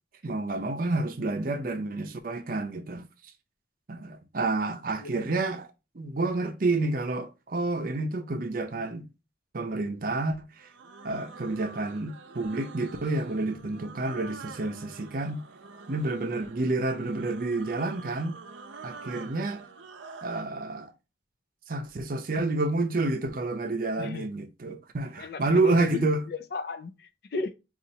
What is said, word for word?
mau nggak mau kan harus belajar dan menyesuaikan gitu. Uh, akhirnya gue ngerti nih kalau oh ini tuh kebijakan pemerintah, uh, kebijakan publik gitu yang udah ditentukan, udah disosialisasikan, ini benar-benar giliran benar-benar dijalankan, akhirnya uh, sanksi sosial juga muncul gitu kalau nggak dijalanin gitu. Malu lah gitu.